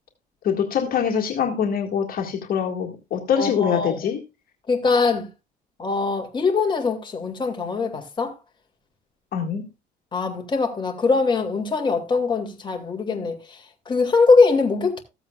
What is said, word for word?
그 노천탕에서 시간 보내고 다시 돌아오고 어떤 어, 식으로 해야 어. 되지? 그러니까 어 일본에서 혹시 온천 경험해 봤어? 아니, 아, 못 해봤구나. 그러면 온천이 어떤 건지 잘 모르겠네. 그 한국에 있는 목욕탕